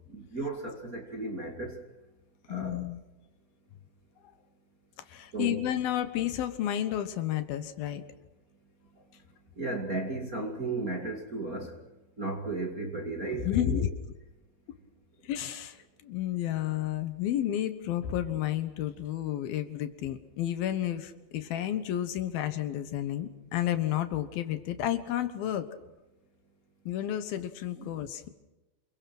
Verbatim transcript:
Your success actually matters. Uh, so Even our peace of mind also matters, right? yeah, that is something matters to us, not to everybody, right? Mm, yeah, we need proper mind to do everything. Even if if I am choosing fashion designing and I'm not okay with it, I can't work. Even though it's a different course.